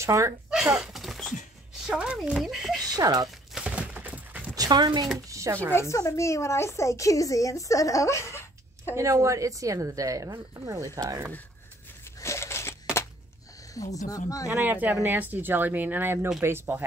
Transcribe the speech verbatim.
Char... Char... Charming. Shut up. Charming chevrons. She makes fun of me when I say koozie instead of... You know what? It's the end of the day, and I'm, I'm really tired. Oh, and I have to have a nasty jelly bean, and I have no baseball hat.